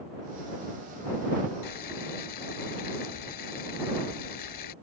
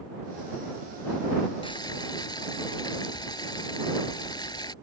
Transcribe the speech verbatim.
(no speech)